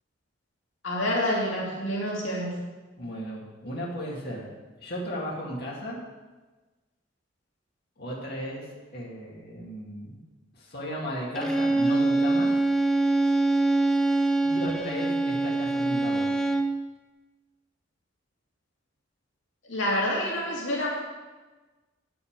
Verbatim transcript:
A ver, dale, op- léeme opciones. Bueno, una puede ser, yo trabajo en casa, otra es, eh, soy ama de casa, no mucama, y otra es, esta casa es un cajón. La verdad que no me suena,